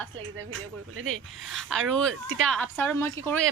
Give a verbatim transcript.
লাজ লাগি যায় ভিডিঅ' কৰিবলৈ দেই। আৰু তেতিয়া আপচাৰ মই কি কৰোঁ